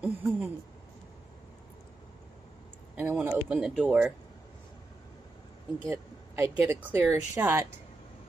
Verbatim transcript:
And I want to open the door and get, I'd get a clearer shot